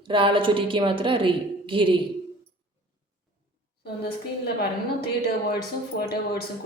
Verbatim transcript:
ரால சுருக்கி மாத்திரம் ரி கிரி. ஸோ அந்த ஸ்க்ரீனில் பாருங்கன்னா தியேட்டர் வேர்ட்ஸும் ஃபோட்டோ வேர்ட்ஸும்